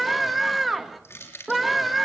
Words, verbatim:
(no speech)